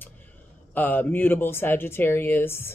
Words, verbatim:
uh, mutable Sagittarius.